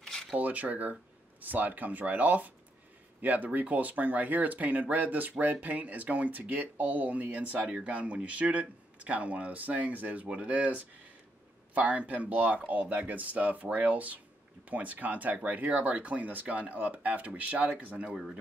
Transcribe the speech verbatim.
pull the trigger, slide comes right off. You have the recoil spring right here. It's painted red. This red paint is going to get all on the inside of your gun when you shoot it. It's kind of one of those things. It is what it is. Firing pin block, all that good stuff. Rails, your points of contact right here. I've already cleaned this gun up after we shot it because I know we were doing